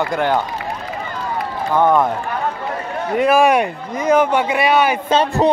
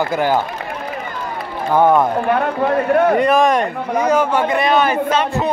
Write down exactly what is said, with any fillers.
बकरिया हाँ जी जी बकरिया सब